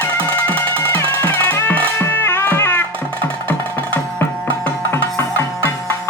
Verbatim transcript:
(no speech)